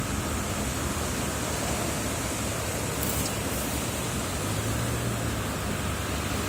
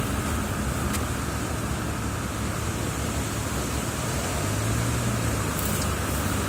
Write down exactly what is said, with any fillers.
(no speech)